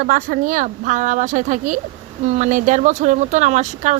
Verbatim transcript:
বাসা নিয়ে ভাড়া বাসায় থাকি, মানে দেড় বছরের মতন আমার কারোর